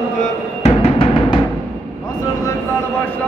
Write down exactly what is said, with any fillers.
Hazırlıklar başladı.